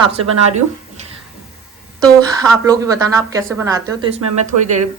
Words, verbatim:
आपसे बना रही हूँ, तो आप लोग भी बताना आप कैसे बनाते हो। तो इसमें मैं थोड़ी देर